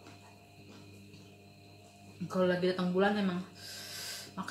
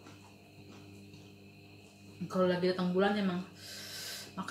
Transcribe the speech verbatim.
Kalau lagi datang bulan emang